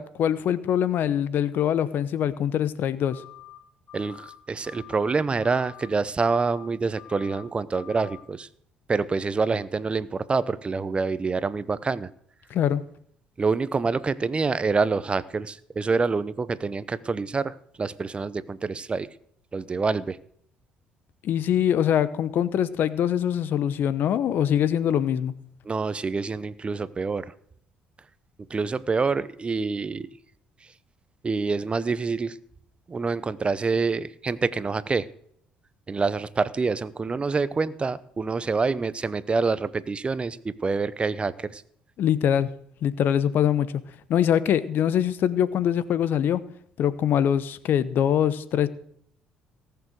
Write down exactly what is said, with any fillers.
¿cuál fue el problema del, del Global Offensive al Counter-Strike dos? El, es, el problema era que ya estaba muy desactualizado en cuanto a gráficos, pero pues eso a la gente no le importaba porque la jugabilidad era muy bacana. Claro. Lo único malo que tenía era los hackers, eso era lo único que tenían que actualizar las personas de Counter-Strike, los de Valve. Y sí, o sea, con Counter-Strike dos eso se solucionó o sigue siendo lo mismo. No, sigue siendo incluso peor, incluso peor y, y es más difícil uno encontrarse gente que no hackee en las otras partidas. Aunque uno no se dé cuenta, uno se va y me- se mete a las repeticiones y puede ver que hay hackers. Literal, literal, eso pasa mucho. No, y sabe que, yo no sé si usted vio cuando ese juego salió, pero como a los que dos, tres